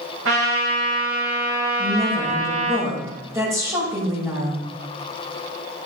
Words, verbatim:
Never in the world. That's shockingly narrow.